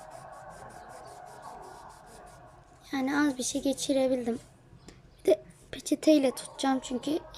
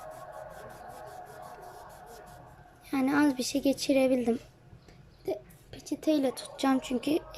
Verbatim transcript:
Yani az bir şey geçirebildim. Bir de peçeteyle tutacağım çünkü